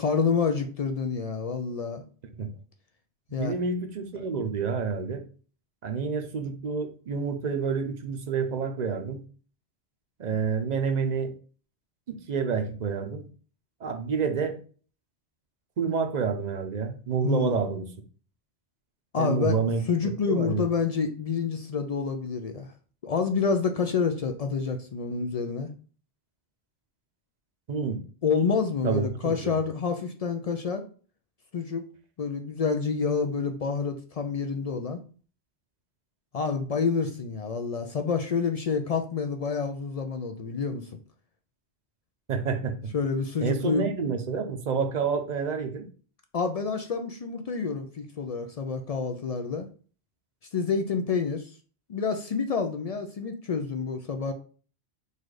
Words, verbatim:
Karnımı acıktırdın ya valla. Benim Ya ilk üçüm sen olurdu ya herhalde. Hani yine sucuklu yumurtayı böyle üçüncü sıraya falan koyardım. Ee, menemeni ikiye belki koyardım. Abi bire de kuymağı koyardım herhalde ya. Muhlama daha hmm. doğrusu. Hem abi ben muhlama hem sucuklu kuymak var ya. yumurta bence birinci sırada olabilir ya. Az biraz da kaşar aça- atacaksın onun üzerine. Hmm. Olmaz mı Tabii böyle bu çok iyi. kaşar, hafiften kaşar, sucuk, böyle güzelce yağı, böyle baharatı tam yerinde olan. Abi bayılırsın ya valla. Sabah şöyle bir şeye kalkmayalı bayağı uzun zaman oldu biliyor musun? Şöyle bir En son sucukluyum. neydin mesela? Bu sabah kahvaltıda neler yedin? Abi ben haşlanmış yumurta yiyorum fix olarak sabah kahvaltılarda. İşte zeytin, peynir. Biraz simit aldım ya. Simit çözdüm bu sabah.